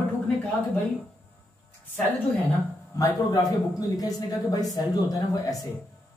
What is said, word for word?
टूक ने कहा कि भाई सेल जो है ना, माइक्रोग्राफिया बुक में लिखा है, इसने कहा कि भाई सेल जो होता है ना वो ऐसे